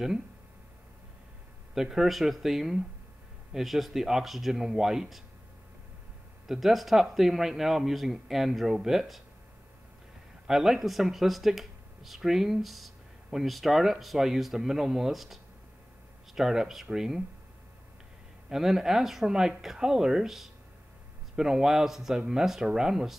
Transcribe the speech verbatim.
The cursor theme is just the oxygen white. The desktop theme right now I'm using Androbit. I like the simplistic screens when you start up, so I use the minimalist startup screen. And then as for my colors, it's been a while since I've messed around with